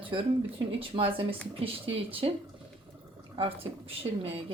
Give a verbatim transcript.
atıyorum. Bütün iç malzemesi piştiği için artık pişirmeye